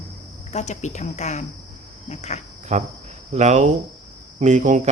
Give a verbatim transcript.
ก็จะปิดทำการนะคะครับแล้วมีโครงการ